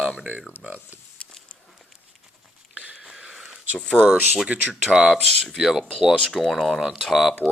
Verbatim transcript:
denominator method. So first, look at your tops. If you have a plus going on on top or